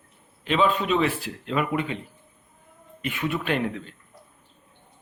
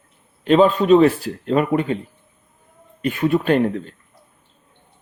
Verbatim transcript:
এবার সুযোগ এসছে, এবার করে ফেলি, এই সুযোগটা এনে দেবে।